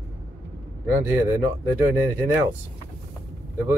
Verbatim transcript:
Around here, they're not. They're doing anything else. They're